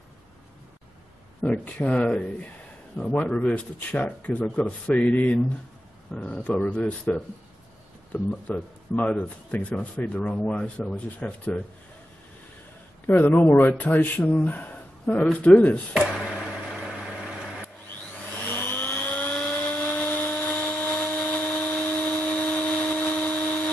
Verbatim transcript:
Okay, I won't reverse the chuck because I've got to feed in. Uh, if I reverse the, the, the motor, the thing's going to feed the wrong way, so we just have to go the normal rotation. Oh, let's do this.